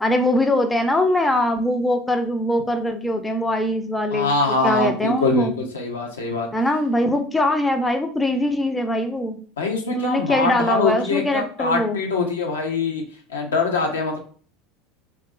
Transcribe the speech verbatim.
अरे वो भी तो होते हैं ना उनमें, आ, वो वो कर वो कर करके होते हैं वो आईज वाले, हाँ वो हाँ क्या हाँ, कहते हैं बिल्कुल उनको। बिल्कुल, सही बात सही बात। है ना भाई, वो क्या है भाई, वो क्रेजी चीज है भाई वो। भाई उसमें क्या उन्होंने क्या ही मार डाला धाड़ हुआ है होती है, उसमें क्या कैरेक्टर वो। काट पीट होती है भाई, अ, डर जाते हैं मतलब।